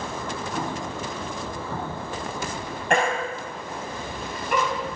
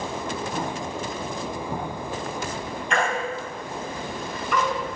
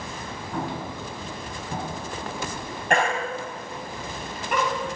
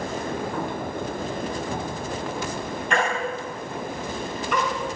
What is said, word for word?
(no speech)